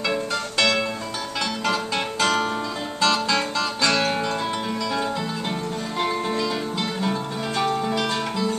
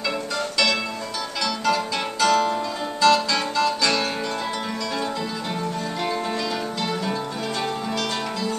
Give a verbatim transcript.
(no speech)